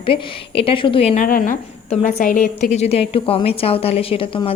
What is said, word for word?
এটা শুধু এনারা না, তোমরা চাইলে এর থেকে যদি একটু কমে চাও তাহলে সেটা তোমাদের